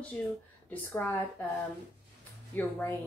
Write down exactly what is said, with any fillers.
you describe um, your range?